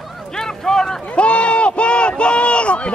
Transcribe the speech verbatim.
Get him, Carter! Pull, pull, pull!